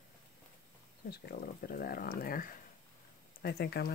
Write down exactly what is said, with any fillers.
Just get a little bit of that on there. I think I'm going